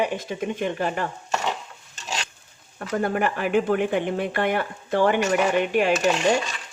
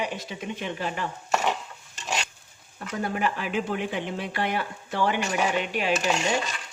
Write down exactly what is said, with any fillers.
ഇഷ്ടത്തിന് ചേർക്കാം കേട്ടോ. അപ്പം നമ്മുടെ അടിപൊളി കല്ലുമ്മക്കായ തോരൻ ഇവിടെ റെഡി ആയിട്ടുണ്ട്.